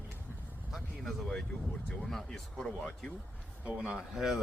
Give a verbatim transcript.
Так її називають угорці. Вона із хорватів, то вона